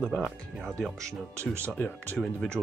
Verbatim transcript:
the back, you have the option of two, you know, two individual